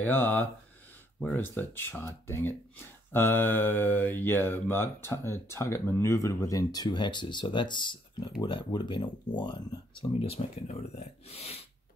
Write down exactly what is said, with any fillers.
They are. Where is the chart? Dang it. Uh, yeah, mark, target maneuvered within two hexes. So that's would have, would have been a one. So let me just make a note of that.